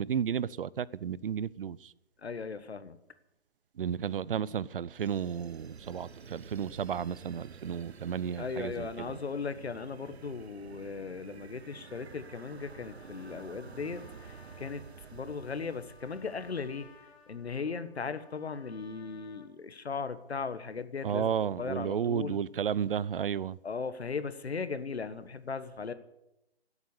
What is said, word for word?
ميتين جنيه بس وقتها كانت ميتين جنيه فلوس. ايوه ايوه فاهمك. لان كانت وقتها مثلا في ألفين وسبعة في ألفين وسبعة مثلا ألفين وثمانية ايوه حاجه زي ايوه انا كده. عاوز اقول لك يعني انا برضو آه، لما جيت اشتريت الكمانجا كانت في الاوقات ديت كانت برضو غالية، بس الكمانجا اغلى ليه؟ ان هي انت عارف طبعا ال- الشعر بتاعه والحاجات ديت لازم اه تتغير على والعود طول. والكلام ده، ايوه. اه فهي بس هي جميلة، انا بحب اعزف عليها.